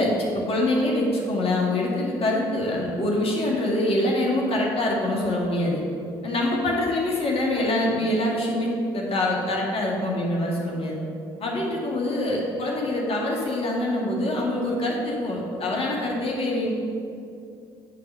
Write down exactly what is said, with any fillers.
இப்ப குழந்தைங்களே வச்சுக்கோங்களேன், அவங்க எடுத்திருக்க கருத்து ஒரு விஷயம்ன்றது எல்லா நேரமும் கரெக்ட்டா இருக்கும்னு சொல்ல முடியாது. நம்ம பண்றதுலயுமே சில நேரம் எல்லா எல்லா விஷயமுமே க கரெக்ட்டா இருக்கும் அப்படின்ற மாரி சொல்ல முடியாது. அப்படின்னு இருக்கும்போது, குழந்தைங்க இத தவறு செய்றாங்கன்னும்போது, அவங்களுக்கு ஒரு கருத்து இருக்கும். தவறான கருத்தே வேறு